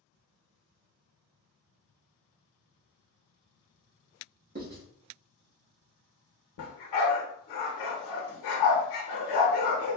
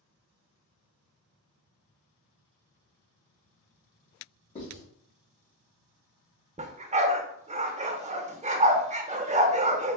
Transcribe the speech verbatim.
(no speech)